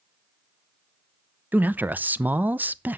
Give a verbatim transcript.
Soon after, a small speck